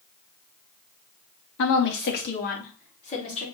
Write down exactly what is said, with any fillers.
I'm only sixty-one, said Mister